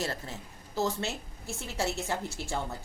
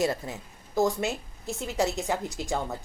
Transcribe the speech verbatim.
रखना है, तो उसमें किसी भी तरीके से आप हिचकिचाओ मत।